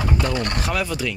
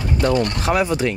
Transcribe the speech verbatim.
Daarom. Gaan we even drinken.